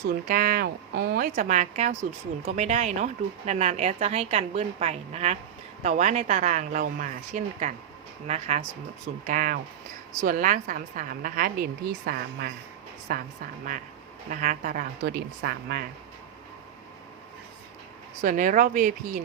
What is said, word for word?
ศูนย์เก้าโอ้ยจะมาเก้าศูนย์ศูนย์ก็ไม่ได้เนาะดูนานๆแอดจะให้กันเบิ้ลไปนะคะแต่ว่าในตารางเรามาเช่นกันนะคะสำหรับศูนย์เก้าส่วนล่างสามสามนะคะเด่นที่สามมาสามสามมานะคะตารางตัวเด่นสามมาส่วนในรอบ วี ไอ พี